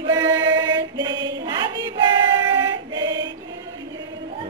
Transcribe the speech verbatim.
birthday, happy birthday to you.